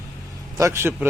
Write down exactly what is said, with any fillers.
Tak się